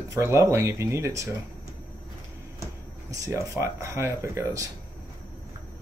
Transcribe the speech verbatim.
for leveling if you need it to. Let's see how high up it goes.